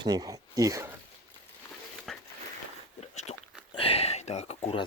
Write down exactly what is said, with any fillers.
Sníh ich. Zresztą i tak akurat